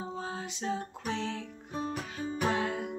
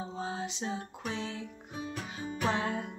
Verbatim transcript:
was a quick, wet